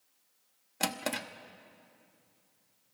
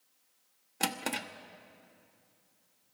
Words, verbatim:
(no speech)